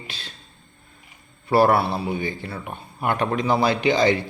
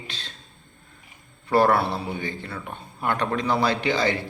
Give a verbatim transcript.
ഫ്ലോറാണ് നമ്മൾ ഉപയോഗിക്കുന്നത് കേട്ടോ. ആട്ടപ്പൊടി നന്നായിട്ട് അരിച്ച്